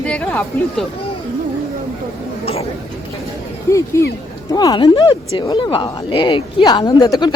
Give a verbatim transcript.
দেখো আপ্লুত কি কি তোমার আনন্দ হচ্ছে? বলে বাবা লে কি আনন্দ! এতক্ষণ